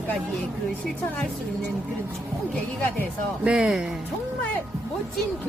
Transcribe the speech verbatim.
까지 그 실천할 수 있는 그런 좋은 계기가 돼서 네. 정말 멋진